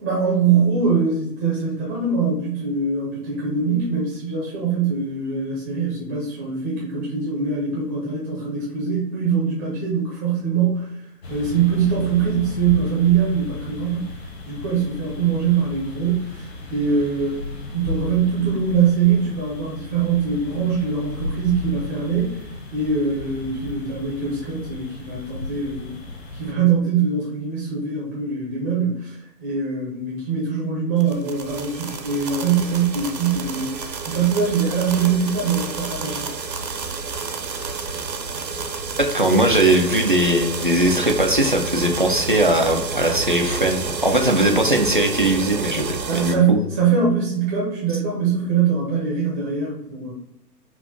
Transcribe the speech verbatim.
Bah, en gros, euh, t'as- ça t'as pas vraiment un but, euh, un but économique, même si bien sûr, en fait, euh, la, la série, elle se base sur le fait que, comme je t'ai dit, on est à l'époque où Internet est en train d'exploser. Eux, ils vendent du papier, donc forcément, euh, c'est une petite entreprise, c'est pas familiale, mais pas très grande. Du coup, elle se fait un peu manger par les gros. Et euh, donc, en fait, tout au long de la série, tu vas avoir différentes branches de leur entreprise qui va fermer. Et euh, tu as Michael Scott euh, qui va tenter, euh, qui va tenter de, entre guillemets, sauver un peu les, les meubles et, euh, mais qui met toujours l'humain avant, avant tout. Et en fait, c'est ça qui est fou, c'est que le personnage il est à la fois militaire, mais en même temps En fait, quand moi j'avais vu des, des extraits passer, ça me faisait penser à, à la série Friends. En fait, ça me faisait penser à une série télévisée, mais, je, ça, mais du ça, coup, ça fait un peu sitcom, je suis d'accord, mais sauf que là, tu n'auras pas les rires derrière pour,